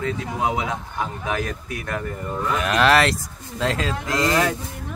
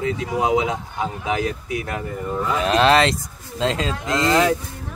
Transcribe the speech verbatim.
Hindi mawawala ang diet tea natin. Alright? Guys, diet tea. Alright.